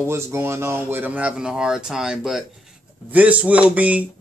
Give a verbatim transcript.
What's going on with I'm having a hard time, but this will be